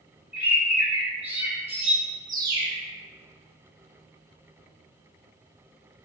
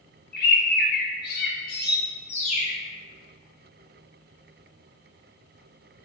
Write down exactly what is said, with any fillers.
(no speech)